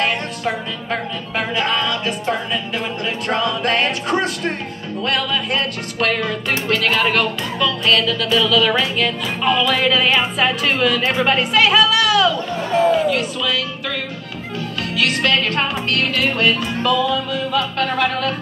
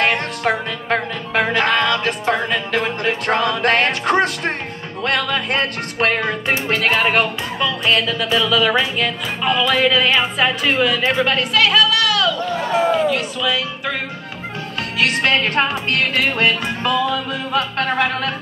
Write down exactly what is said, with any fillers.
Burning, burning, burning, I'm just burning, doing the neutron dance. Christy! Well, the head you square through, and you gotta go both hand in the middle of the ring and all the way to the outside too, and everybody say hello! Hello. You swing through, you spin your top, you do, and boy, move up and right and left.